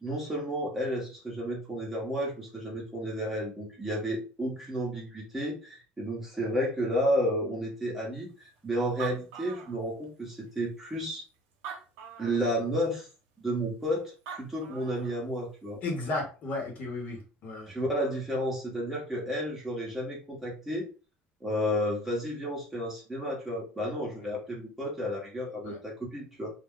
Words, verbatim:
non seulement elle, elle se serait jamais tournée vers moi et je me serais jamais tourné vers elle. Donc il y avait aucune ambiguïté et donc c'est vrai que là, heu, on était amis, mais en réalité, je me rends compte que c'était plus la meuf de mon pote plutôt que mon amie à moi, tu vois? Exact, ouais, OK, oui, oui. Ouais, ouais. Tu vois la différence? C'est-à-dire qu'elle, je l'aurais jamais contactée, heu: «Vas-y, viens, on se fait un cinéma», tu vois? Bah non, j'aurais appelé mon pote et à la rigueur, ramène Ouais. ta copine, tu vois?